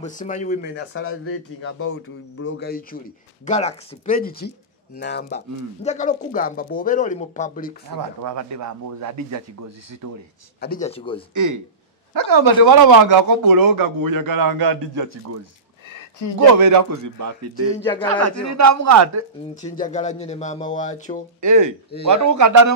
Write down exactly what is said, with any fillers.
Musimanyi women are salivating about blogger Ichuli. Galaxy page chi number. Mm. Njagala okugamba bw'obeera oli mu public figure. Abantu babadde bambuuza Adija Kigozi storage. Adija Kigozi. Eh. Agamba tebalabanga ko blogger gwoyagalanga Adija Kigozi. Gobeera kuzimba fide. Kinjagala nnyo. Kinjagala nnyo ne maama waacho. Eh. Watuuka ddala